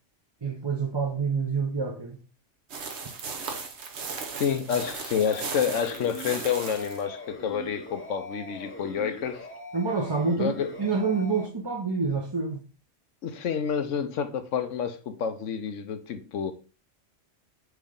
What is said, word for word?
E depois o Pablo Diniz e o Gyökeres. Sim, acho que sim. Acho que, acho que na frente é unânime. Acho que acabaria com o Pablo Diniz e com o Gyökeres. Embora não sabe muito, e nós vamos gols do Pablo Diniz, acho eu. Sim, mas de certa forma acho que o Pavlidis do tipo